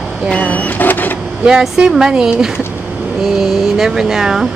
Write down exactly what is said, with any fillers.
Yeah. Yeah, save money. You never know.